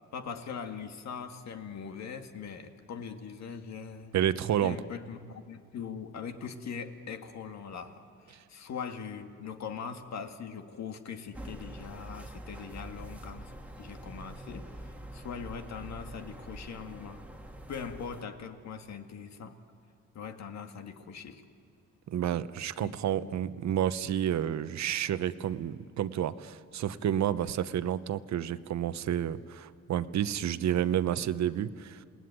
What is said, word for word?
Pas parce que la licence est mauvaise, mais comme je disais, j'ai, Elle est trop j'ai longue. un peu de mal avec tout, avec tout ce qui est écran là. Soit je ne commence pas si je trouve que c'était déjà, c'était déjà long quand j'ai commencé, soit j'aurais tendance à décrocher un moment. Peu importe à quel point c'est intéressant, j'aurais tendance à décrocher. Bah, je comprends. M- Moi aussi, euh, je serais comme, comme toi. Sauf que moi, bah, ça fait longtemps que j'ai commencé euh, One Piece. Je dirais même à ses débuts.